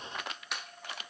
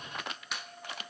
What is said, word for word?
(no speech)